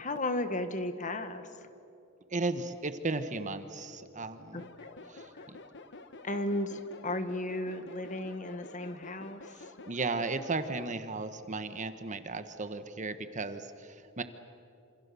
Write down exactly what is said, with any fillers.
How long ago did he pass? It is it's been a few months, um, Okay. y And are you living in the same house? Yeah, it's our family house. My aunt and my dad still live here because my